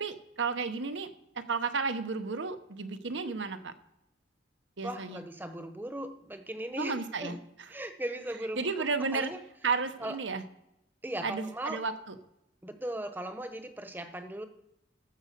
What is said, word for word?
Tapi kalau kayak gini nih, eh, kalau Kakak lagi buru-buru, dibikinnya gimana, Kak? Wah, nggak Biasanya? bisa buru-buru bikin Oh, nggak ini. bisa ya? Nggak bisa Jadi buru-buru, bener-bener pokoknya harus kalau ini ya, iya, ada kalau s mau ada waktu? betul, kalau mau jadi persiapan dulu